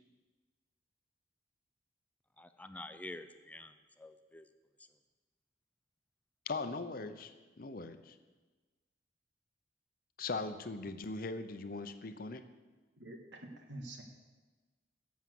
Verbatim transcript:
I, I'm not here to be honest. I was busy for sure. Oh, no worries. No worries. Solitude, did you hear it? Did you want to speak on it? Yeah. Same.